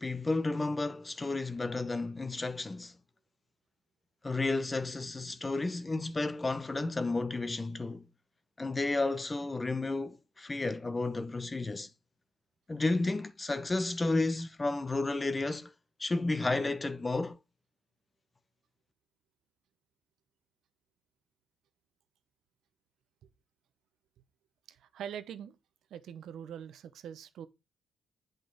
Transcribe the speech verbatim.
People remember stories better than instructions. Real success stories inspire confidence and motivation too, and they also remove fear about the procedures. Do you think success stories from rural areas should be highlighted more? Highlighting, I think, rural success stories